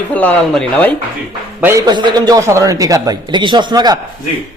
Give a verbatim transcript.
আলমারি না ভাই? ভাই এই পাশে দেখলাম যে অসাধারণ একটি কাঠ ভাই, এটা কি সবসময় কাঠ? জি।